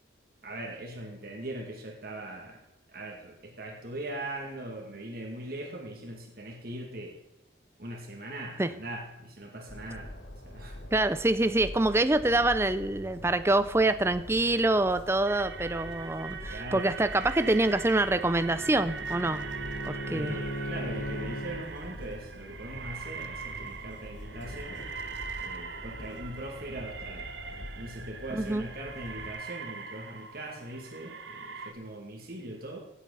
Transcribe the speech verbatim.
A ver, ellos entendieron que yo estaba, a ver, estaba estudiando, me vine de muy lejos, me dijeron si tenés que irte una semana, Sí. andá, dice, no pasa nada. O sea, Claro, sí, sí, sí. Es como que ellos te daban el, el- para que vos fueras tranquilo, todo, pero porque claro. hasta capaz que tenían que hacer una recomendación, ¿o no? Porque, Eh, claro, lo que me dijeron en un momento es, lo que podemos hacer es hacerte una carta de invitación, eh, porque algún profe era de Australia. Entonces te puedo hacer ujú, una carta de invitación, como que vas a mi casa, dice, eh, yo tengo domicilio, todo,